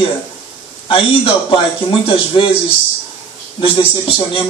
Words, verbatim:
Ainda, ó Pai, que muitas vezes nos decepcionemos